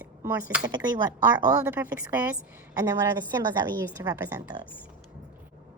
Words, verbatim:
more specifically, what are all of the perfect squares, and then what are the symbols that we use to represent those.